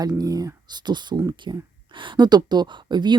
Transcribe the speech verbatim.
стосунки. Ну, тобто, він